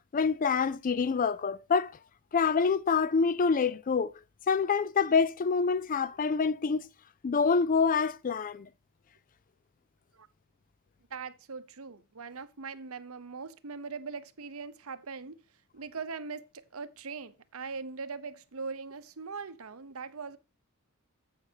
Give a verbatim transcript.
when plans didn't work out. But traveling taught me to let go. Sometimes the best moments happen when things don't go as planned. That's so true. One of my mem- most memorable experience happened because I missed a train. I ended up exploring a small town that was